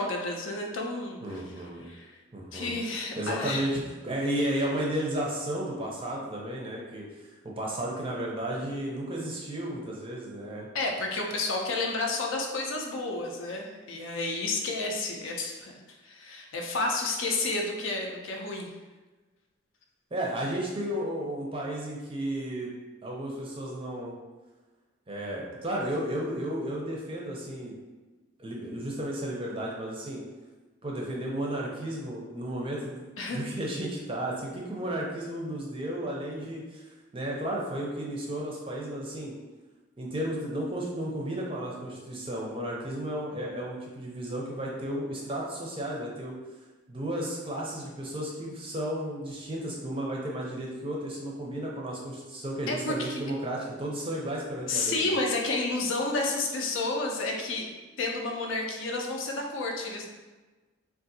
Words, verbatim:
organizações, então... Uhum. Uhum. Que... Exatamente. É, e é uma idealização do passado também, né? Que o passado que, na verdade, nunca existiu, muitas vezes, né? É, porque o pessoal quer lembrar só das coisas boas, né? E aí esquece. É, é fácil esquecer do que é, do que é ruim. É, a gente tem um, um país em que algumas pessoas não... É, claro, eu, eu, eu, eu defendo, assim, justamente essa liberdade, mas, assim, pô, defender o monarquismo no momento em que a gente está, assim, o que, que o monarquismo nos deu, além de... Né, claro, foi o que iniciou o nosso país, mas, assim, em termos de... Não, não combina com a nossa Constituição. O monarquismo é um, é, é um tipo de visão que vai ter o status social, vai ter o, duas classes de pessoas que são distintas, que uma vai ter mais direito que outra, isso não combina com a nossa Constituição, que é justamente é porque... democrática, todos são iguais para a lei. Sim, mas é que a ilusão dessas pessoas é que, tendo uma monarquia, elas vão ser da corte, eles